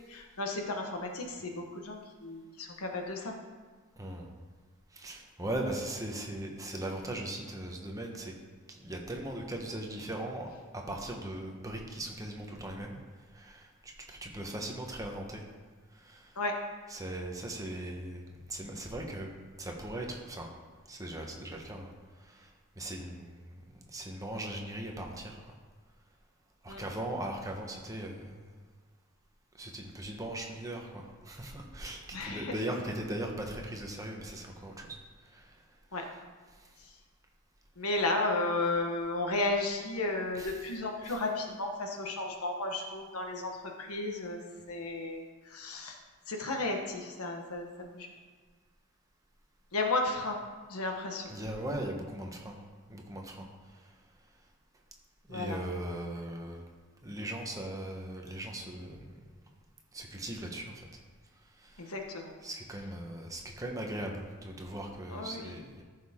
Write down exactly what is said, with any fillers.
Dans le secteur informatique, c'est beaucoup de gens qui, qui sont capables de ça. Mmh. Ouais, bah c'est, c'est, c'est l'avantage aussi de ce domaine, c'est qu'il y a tellement de cas d'usage différents à partir de briques qui sont quasiment tout le temps les mêmes. Tu, tu, tu peux facilement te réinventer. Ouais. C'est, ça, c'est, c'est, c'est vrai que ça pourrait être, enfin, c'est déjà, c'est déjà le cas, mais c'est, c'est une branche d'ingénierie à part entière. Alors qu'avant, alors qu'avant c'était, euh, c'était une petite branche mineure, quoi. D'ailleurs, qui était d'ailleurs pas très prise au sérieux, mais ça c'est encore autre chose. Ouais. Mais là, euh, on réagit euh, de plus en plus rapidement face au changement. Moi, je trouve dans les entreprises, c'est, c'est très réactif, ça, ça, ça bouge. Il y a moins de freins, j'ai l'impression. Il y a, ouais, il y a beaucoup moins de freins, beaucoup moins de freins. Voilà. Et euh, les gens, ça, les gens se, se cultivent là-dessus, en fait. Exactement. Ce qui est quand même, ce qui est quand même agréable de, de voir que oh, c'est, oui.